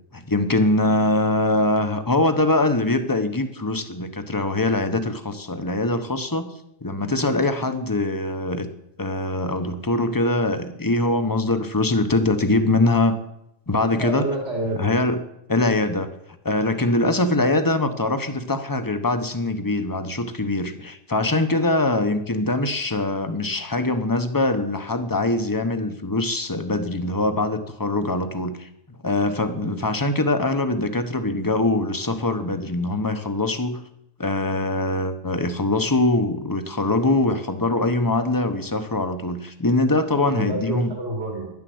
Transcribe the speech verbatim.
يمكن آه، هو ده بقى اللي بيبدأ يجيب فلوس للدكاترة، وهي العيادات الخاصة. العيادة الخاصة لما تسأل أي حد آه، آه، أو دكتور وكده، إيه هو مصدر الفلوس اللي بتبدأ تجيب منها بعد هيقول كده؟ لك عيادة. هي العيادة. آه، لكن للأسف العيادة ما بتعرفش تفتحها غير بعد سن كبير، بعد شوط كبير. فعشان كده يمكن ده مش آه، مش حاجة مناسبة لحد عايز يعمل فلوس بدري، اللي هو بعد التخرج على طول. آه، ف- فعشان كده أغلب الدكاترة بيلجأوا للسفر بدري، إن هم يخلصوا آه، يخلصوا ويتخرجوا ويحضروا أي معادلة ويسافروا على طول، لأن ده طبعا وينزلوا هيديهم. يشتغلوا بره.